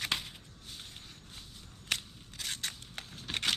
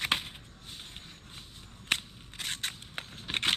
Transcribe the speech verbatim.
(no speech)